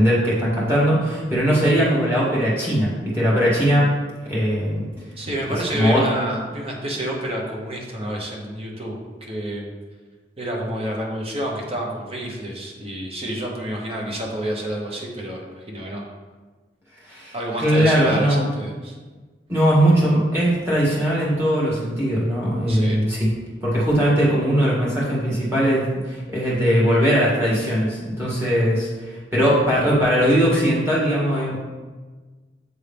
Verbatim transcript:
que están cantando, pero no sería como la ópera china, ¿viste? La ópera china... Eh, sí, me parece que vi una, vi una especie de ópera comunista una vez en YouTube, que era como de la revolución, que estaban con rifles, y sí, yo me imaginaba que quizá podía ser algo así, pero me imagino que no. Algo más tradicional de ustedes. No, es mucho, es tradicional en todos los sentidos, ¿no? Sí. Eh, sí, porque justamente como uno de los mensajes principales es el de volver a las tradiciones, entonces... Pero para, para el oído occidental, digamos,